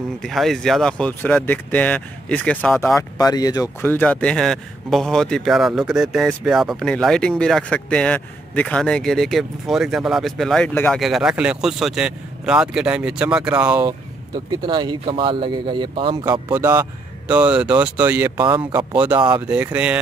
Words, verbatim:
इंतहाई ज़्यादा खूबसूरत दिखते हैं। इसके साथ आठ पर ये जो खुल जाते हैं बहुत ही प्यारा लुक देते हैं। इस पर आप अपनी लाइटिंग भी रख सकते हैं दिखाने के लिए कि फॉर एग्जांपल आप इस पर लाइट लगा के अगर रख लें, खुद सोचें रात के टाइम ये चमक रहा हो तो कितना ही कमाल लगेगा। ये पाम का पौधा, तो दोस्तों ये पाम का पौधा आप देख रहे हैं।